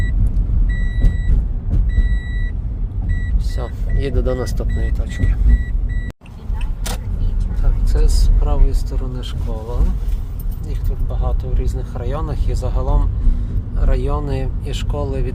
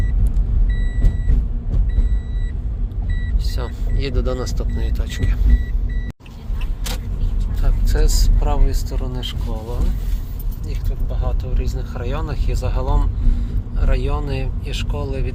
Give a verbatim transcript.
Все, їду до наступної точки. Так, це з правої сторони школа. Їх тут багато в різних районах і загалом райони і школи від